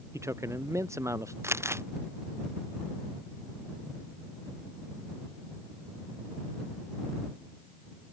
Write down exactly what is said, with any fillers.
He took an immense amount of